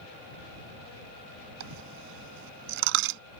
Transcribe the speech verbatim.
(no speech)